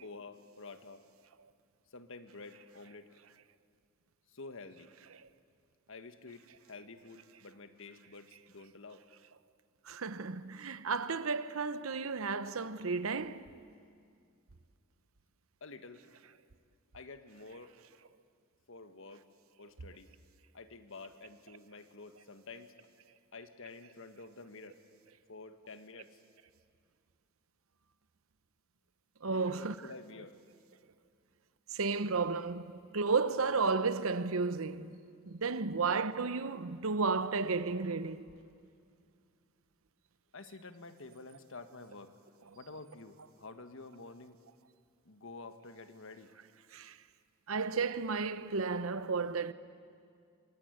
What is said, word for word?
poha, paratha, sometimes bread, omelette. So healthy. I wish to eat healthy food, but my taste buds don't allow. After breakfast, do you have some free time? A little. I get more for work or study. I take bath and choose my clothes. Sometimes I stand in front of the mirror for ten minutes. What should Oh, I wear? same problem. Clothes are always confusing. Then, what do you do after getting ready? I sit at my table and start my work. What about you? How does your morning go after getting ready? I check my planner for the